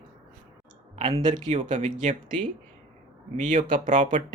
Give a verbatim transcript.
అందరికీ ఒక విజ్ఞప్తి, మీ యొక్క ప్రాపర్టీ